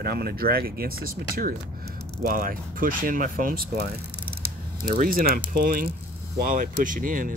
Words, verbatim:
and I'm going to drag against this material while I push in my foam spline. And the reason I'm pulling while I push it in is